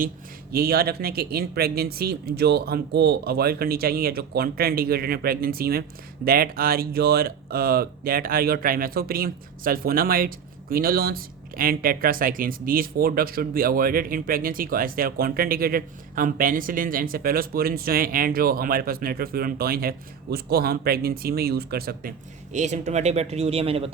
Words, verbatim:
ये याद रखना है कि इन प्रेगनेंसी जो हमको अवॉइड करनी चाहिए या जो कॉन्ट्राइंडिकेटेड है प्रेगनेंसी में, that are your that are your ट्राइमेथोप्रीन, sulphonamides, क्विनोलोन्स and tetracyclines. These four drugs should be avoided in pregnancy as they are contraindicated. हम penicillins and cephalosporins जो हैं and जो हमारे पास नाइट्रोफ्यूरन टॉइन है उसको हम प्रेगनेंसी में यूज़ कर सकते हैं. एसिम्प्टोमेटिक बैक्टीरियूरिया मैंने